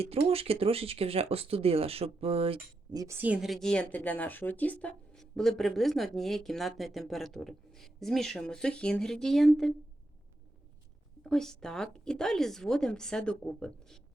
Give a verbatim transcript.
І трошки-трошечки вже остудила, щоб всі інгредієнти для нашого тіста були приблизно однієї кімнатної температури. Змішуємо сухі інгредієнти. Ось так. І далі зводимо все докупи.